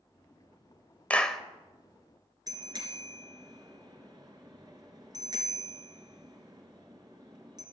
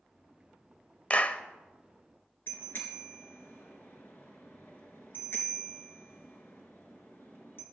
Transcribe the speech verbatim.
(no speech)